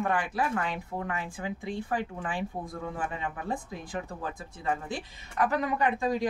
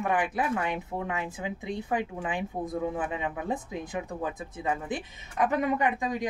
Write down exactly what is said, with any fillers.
राइटला nine four nine seven three five to nine four zero എന്ന് പറഞ്ഞ നമ്പറിൽ screenshot എടുത്ത് വാട്സ്ആപ്പ് ചെയ്താൽ മതി. അപ്പോൾ നമുക്ക് അടുത്ത വീഡിയോ